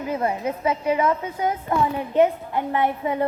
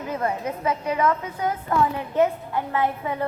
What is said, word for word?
Everyone, respected officers, honored guests, and my fellow